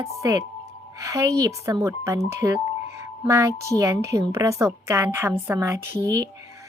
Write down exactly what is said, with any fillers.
เสร็จให้หยิบสมุดบันทึกมาเขียนถึงประสบการณ์ทำสมาธิ